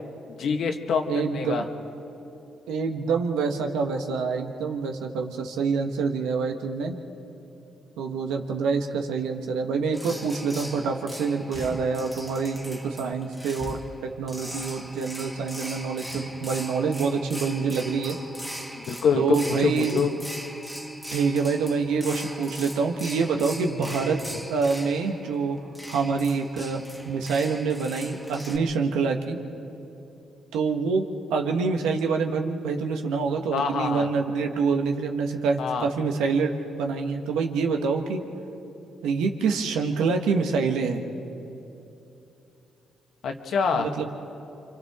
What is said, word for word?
जी के स्ट्रॉन्ग करने का। एकदम एकदम वैसा का वैसा, एकदम वैसा का वैसा सही आंसर दिया है भाई तुमने। तो दो हजार पंद्रह इसका सही आंसर है भाई। मैं एक और पूछ लेता हूँ फटाफट से, मेरे को याद आया। और तुम्हारी एक तो साइंस पे और टेक्नोलॉजी और जनरल साइंस में नॉलेज, तो भाई नॉलेज बहुत अच्छी भाई मुझे लग रही है। बिल्कुल तो बिल्कुल, पूछो भाई पूछो। ठीक है भाई, तो मैं ये क्वेश्चन पूछ लेता हूँ कि ये बताओ कि भारत अ, में जो हमारी एक मिसाइल हमने बनाई अग्नि श्रृंखला की, तो वो अग्नि मिसाइल के बारे में भाई भाई तुमने सुना होगा। तो हाँ हाँ अग्नि वन, हाँ अग्नि टू, अग्नि थ्री, हमने ऐसे का, काफी हाँ। मिसाइलें बनाई हैं। तो भाई ये बताओ कि ये किस श्रृंखला की मिसाइलें हैं। अच्छा। मतलब